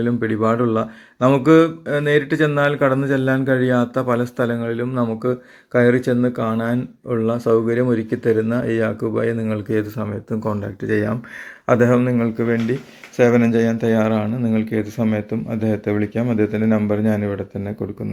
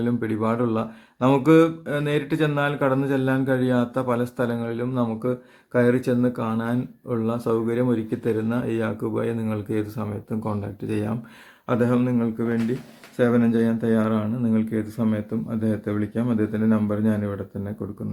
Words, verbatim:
ും പിടിപാടുള്ള, നമുക്ക് നേരിട്ട് ചെന്നാൽ കടന്നു ചെല്ലാൻ കഴിയാത്ത പല സ്ഥലങ്ങളിലും നമുക്ക് കയറി ചെന്ന് കാണാൻ ഉള്ള സൗകര്യം ഒരുക്കി തരുന്ന ഈ യാക്കൂബായെ നിങ്ങൾക്ക് ഏത് സമയത്തും കോൺടാക്റ്റ് ചെയ്യാം. അദ്ദേഹം നിങ്ങൾക്ക് വേണ്ടി സേവനം ചെയ്യാൻ തയ്യാറാണ്. നിങ്ങൾക്ക് ഏത് സമയത്തും അദ്ദേഹത്തെ വിളിക്കാം. അദ്ദേഹത്തിൻ്റെ നമ്പർ ഞാനിവിടെ തന്നെ കൊടുക്കുന്നു.